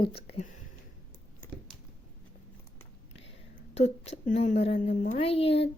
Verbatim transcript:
Тут номера немає.